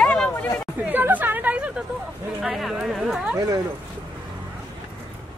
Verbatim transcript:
चलो सैनिटाइजर तो दो।